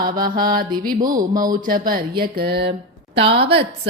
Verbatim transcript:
आवहा दिवि भूमौ च पर्यक तावत् स